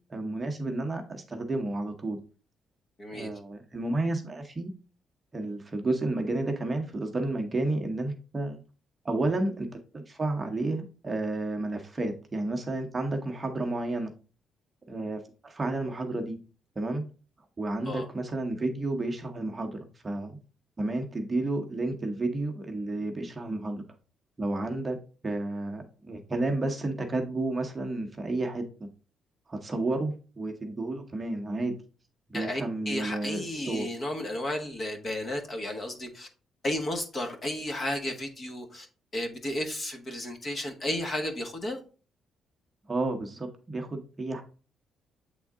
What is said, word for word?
آآ مناسب إن أنا أستخدمه على طول. جميل. آآ المميز بقى فيه ال في الجزء المجاني ده كمان في الإصدار المجاني إن أنت أولًا أنت بتدفع عليه آآ ملفات، يعني مثلًا أنت عندك محاضرة معيّنة آآ بتدفع عليها المحاضرة دي تمام، آه. وعندك مثلًا فيديو بيشرح المحاضرة، فكمان تدّي له link الفيديو اللي بيشرح المحاضرة. لو عندك آآ كلام بس أنت كاتبه مثلًا في أي حتة هتصوّره وتدّيه له كمان عادي، بيفهم أي ح الصور. أي نوع من أنواع ال البيانات أو يعني قصدي أي مصدر، أي حاجة فيديو آآ بي دي إف presentation أي حاجة بياخدها؟ آه بالضبط، بياخد أي ح